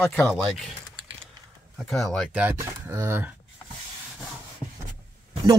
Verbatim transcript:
I kind of like, I kind of like that. Uh, no.